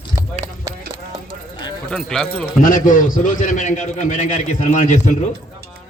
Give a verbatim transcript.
మనకు సులోచన మేడం గారు మేడం గారికి సన్మానం చేస్తుండ్రు.